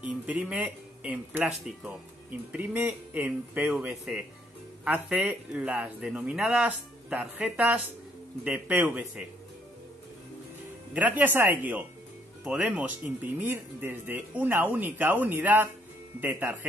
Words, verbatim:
imprime en plástico, imprime en P V C, hace las denominadas tarjetas de P V C. Gracias a ello, podemos imprimir desde una única unidad de tarjeta